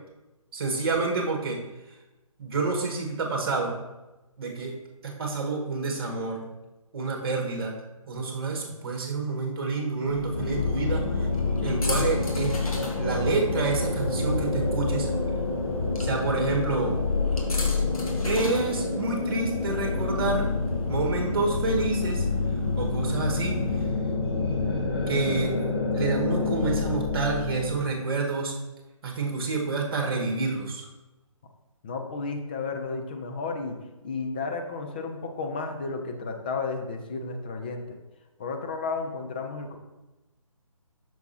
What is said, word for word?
Sencillamente porque yo no sé si te ha pasado, de que te has pasado un desamor, una pérdida, o no solo eso, puede ser un momento lindo, un momento feliz de tu vida, el cual es, es la letra de esa canción que te escuches, o sea, por ejemplo, es muy triste recordar momentos felices, o cosas así, que le dan uno como esa nostalgia, esos recuerdos, hasta inclusive puede hasta revivirlos. No pudiste haberlo dicho mejor y, y dar a conocer un poco más de lo que trataba de decir nuestro oyente. Por otro lado, encontramos el